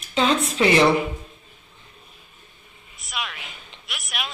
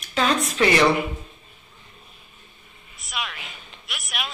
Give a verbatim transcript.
That's fail. Sorry, this L